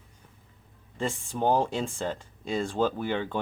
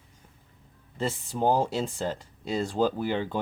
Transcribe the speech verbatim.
This small inset is what we are going